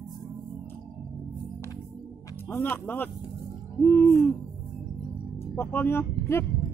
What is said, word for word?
Enak banget. Hmm, pokoknya sip.